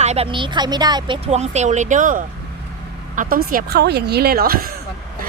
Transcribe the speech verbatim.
ขายแบบนี้ใครไม่ได้ไปทวงเซลล์เลยเด้อเอาต้องเสียบเข้าอย่างนี้เลยเหรอ